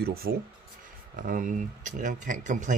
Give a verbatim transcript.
beautiful. Um, you know, can't complain.